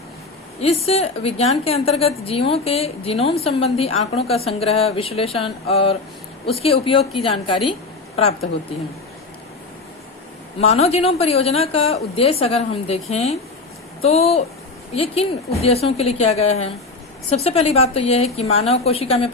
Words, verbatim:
इस विज्ञान के अंतर्गत जीवों के जीनोम संबंधी आंकड़ों का संग्रह, विश्लेषण और उसके उपयोग की जानकारी प्राप्त होती है। मानव जीनोम परियोजना का उद्देश्य अगर हम देखें तो ये किन उद्देश्यों के लिए किया गया है। सबसे पहली बात तो यह है कि मानव कोशिका में